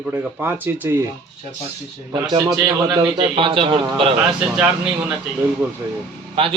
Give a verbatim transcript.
पड़ेगा, पाँच ही चाहिए, पर्चा मत मतलब होता है पाँच से चार नहीं होना चाहिए। बिल्कुल सही है।